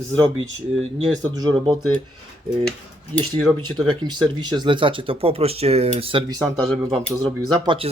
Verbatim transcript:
zrobić. Nie jest to dużo roboty. Jeśli robicie to w jakimś serwisie, zlecacie to, poproście serwisanta, żeby Wam to zrobił. Zapłacie